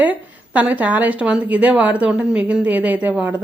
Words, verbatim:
తనకు చాలా ఇష్టం, అందుకు ఇదే వాడుతూ ఉంటుంది, మిగిలింది ఏదైతే వాడదు.